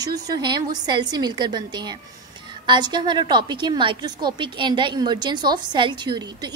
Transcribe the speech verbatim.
Tissues जो हैं वो सेल से मिलकर बनते हैं। आज का हमारा टॉपिक है microscopic and the emergence of cell theory. तो